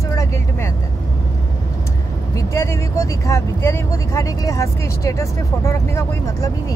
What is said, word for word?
सबसे बड़ा गिल्ट में आता है। विद्या देवी को दिखा विद्या देवी को दिखाने के लिए हंस के स्टेटस पे फोटो रखने का कोई मतलब ही नहीं।